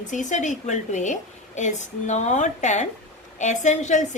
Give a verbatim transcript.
C Z equal to A is not an essential